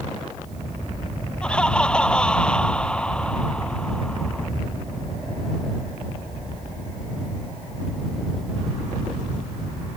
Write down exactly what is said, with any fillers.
(no speech)